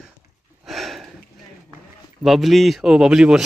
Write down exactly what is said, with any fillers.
बबली ओ बबली बोल